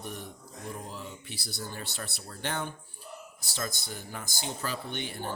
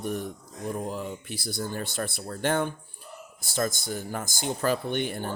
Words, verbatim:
the little uh, pieces in there starts to wear down, starts to not seal properly, and then